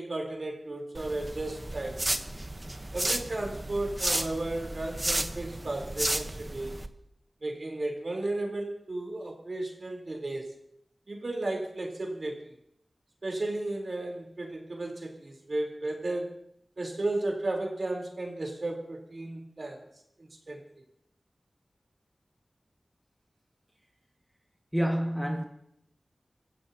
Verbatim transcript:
coordinate routes or adjust times. Public transport, however, runs on fixed pathways and schedules, making it vulnerable to operational delays. People like flexibility, especially in unpredictable cities where weather, festivals, or traffic jams can disrupt routine plans instantly. Yeah, and